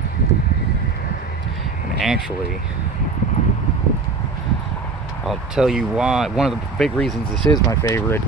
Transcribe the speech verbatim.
And actually, I'll tell you why. One of the big reasons this is my favorite